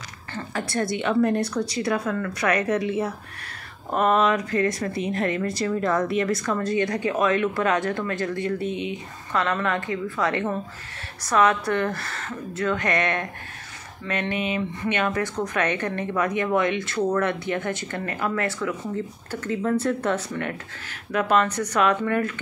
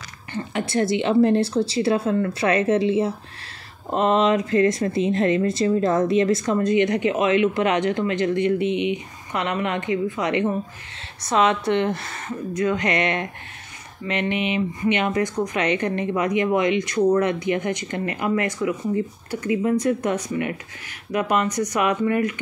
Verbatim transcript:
अच्छा जी, अब मैंने इसको अच्छी तरह फ्राई कर लिया और फिर इसमें तीन हरी मिर्चें भी डाल दी। अब इसका मुझे ये था कि ऑयल ऊपर आ जाए तो मैं जल्दी जल्दी खाना बना के भी फारिग हूँ। साथ जो है मैंने यहाँ पे इसको फ्राई करने के बाद ये ऑयल छोड़ दिया था चिकन ने। अब मैं इसको रखूँगी तकरीबन से दस मिनट, पाँच से सात मिनट